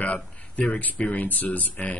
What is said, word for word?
about their experiences and